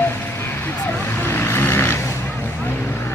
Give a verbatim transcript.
(no speech)